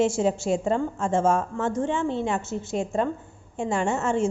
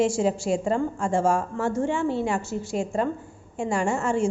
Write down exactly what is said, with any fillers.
മധുരേശ്വര ക്ഷേത്രം അഥവാ മധുര മീനാക്ഷി ക്ഷേത്രം എന്നാണ് അറിയുന്നത്.